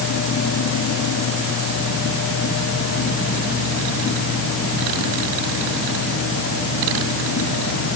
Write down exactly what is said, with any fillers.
(no speech)